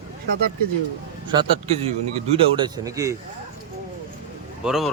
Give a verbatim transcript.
সাত আট কেজি সাত আট কেজি নাকি দুইটা উঠাইছে নাকি বড় বড়